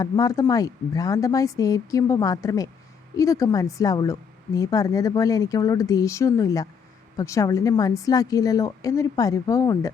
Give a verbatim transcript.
ആത്മാർത്ഥമായി ഭ്രാന്തമായി സ്നേഹിക്കുമ്പോൾ മാത്രമേ ഇതൊക്കെ മനസ്സിലാവുള്ളൂ. നീ പറഞ്ഞതുപോലെ എനിക്ക് അവളോട് ദേഷ്യമൊന്നുമില്ല, പക്ഷെ അവളെന്നെ മനസ്സിലാക്കിയില്ലല്ലോ എന്നൊരു പരിഭവമുണ്ട്.